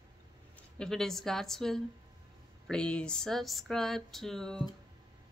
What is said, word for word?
If it is God's will, please subscribe to